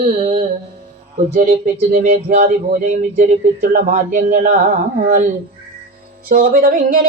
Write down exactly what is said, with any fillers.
ഉജ്ജ്വലിപ്പിച്ചു നിവേദ്യാദി പൂജയും വിജ്വലിപ്പിച്ചുള്ള മാല്യങ്ങളാൽ ശോഭിതമിങ്ങനെ